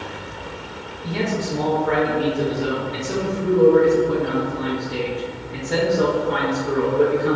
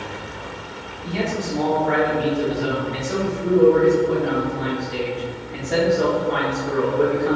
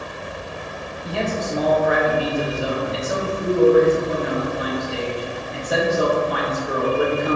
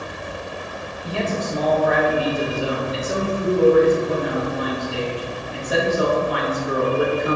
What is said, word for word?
He had some small, private needs of his own, and so he flew over his equipment on the final stage, and set himself to find this girl who had become